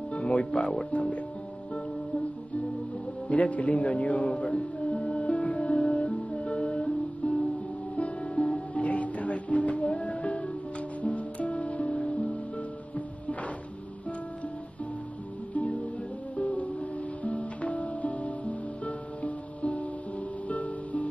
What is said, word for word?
Muy power también. Mira qué lindo New Bern. Y ahí estaba el...